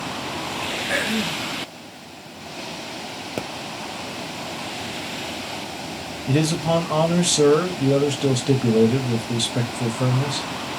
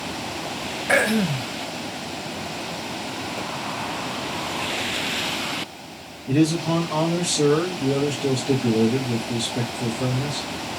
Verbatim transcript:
It is upon honor, sir, the other still stipulated with respectful firmness,